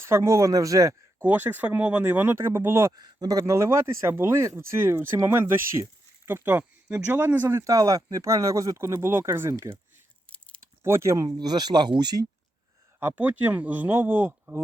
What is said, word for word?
сформоване вже, кошик сформований, воно треба було, наприклад, наливатися, а були в цей, в цей момент дощі. Тобто ні бджола не залітала, неправильного розвитку не було корзинки. Потім зайшла гусінь, а потім знову